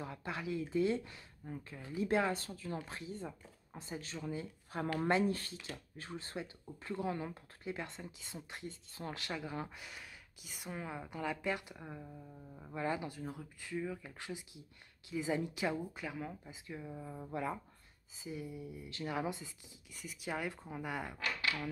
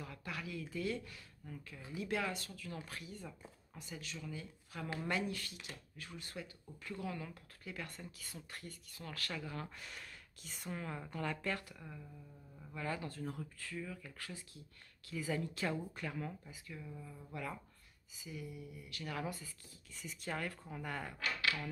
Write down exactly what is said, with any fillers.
aura parlé, aidé. Donc, euh, libération d'une emprise en cette journée. Vraiment magnifique. Je vous le souhaite au plus grand nombre pour toutes les personnes qui sont tristes, qui sont dans le chagrin, qui sont euh, dans la perte, euh, voilà, dans une rupture, quelque chose qui, qui les a mis K O, clairement. Parce que, euh, voilà, c'est généralement, c'est ce, qui, c'est ce qui arrive quand on a... Quand on a